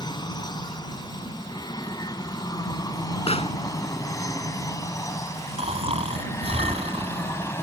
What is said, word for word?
(no speech)